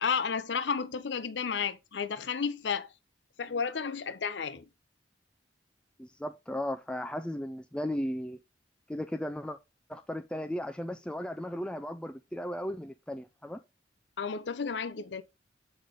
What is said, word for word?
اه انا الصراحه متفقه جدا معاك، هيدخلني في في حوارات انا مش قدها يعني. بالظبط اه، فحاسس بالنسبه لي كده كده ان انا اختار التانية دي، عشان بس وجع دماغ الاولى هيبقى اكبر بكتير قوي قوي من التانية، فاهمة؟ اه متفقه معاك جدا.